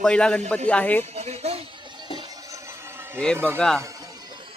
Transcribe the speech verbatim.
पहिला गणपती आहे हे बघा.